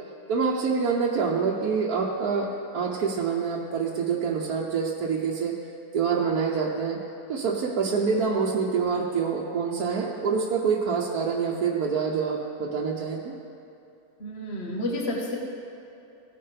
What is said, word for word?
तो मैं आपसे भी जानना चाहूँगा कि आपका आज के समय में आप परिस्थितियों के अनुसार जिस तरीके से त्योहार मनाए जाते हैं, तो सबसे पसंदीदा मौसमी त्योहार क्यों कौन-सा है? और उसका कोई ख़ास कारण या फिर वजह जो आप बताना चाहें तो? हुँ, मुझे सबसे